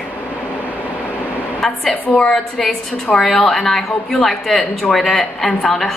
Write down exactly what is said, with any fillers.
That's it for today's tutorial, and I hope you liked it, enjoyed it, and found it